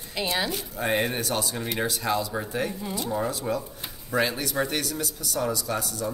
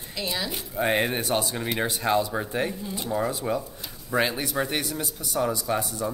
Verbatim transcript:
And? Uh, and it's also going to be Nurse Hal's birthday mm-hmm. tomorrow as well. Brantley's birthday is in Miss Pisano's class is on